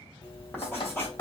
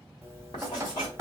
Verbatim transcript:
(no speech)